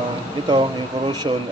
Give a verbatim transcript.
Uh, ito, yung corrosion